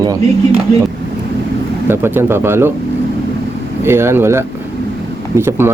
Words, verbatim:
Oh. Dapat yan papalo. Ayan, wala. Hindi siya pumalo.